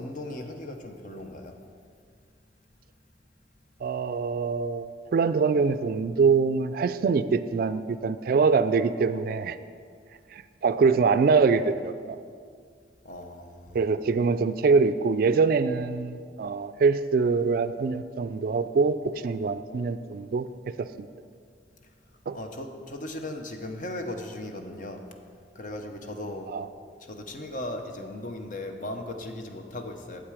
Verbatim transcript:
운동이 하기가 좀 별론가요? 어, 폴란드 환경에서 운동을 할 수는 있겠지만 일단 대화가 안 되기 때문에 밖으로 좀 안 나가게 되더라고요. 아, 그래서 지금은 좀 책을 읽고 예전에는 어, 헬스를 한 삼 년 정도 하고 복싱도 한 삼 년 정도 했었습니다. 아, 저, 저도 실은 지금 해외 거주 중이거든요. 그래가지고 저도 아, 저도 취미가 이제 운동인데 마음껏 즐기지 못하고 있어요.